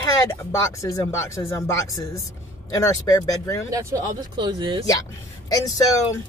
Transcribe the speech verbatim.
had boxes and boxes and boxes in our spare bedroom. That's what all this clothes is. Yeah. And so